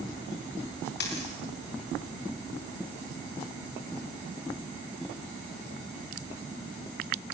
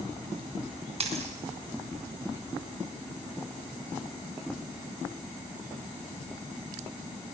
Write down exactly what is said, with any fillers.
(no speech)